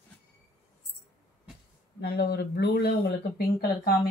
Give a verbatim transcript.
நல்ல ஒரு ப்ளூல உங்களுக்கு பிங்க் கலர் காம்பி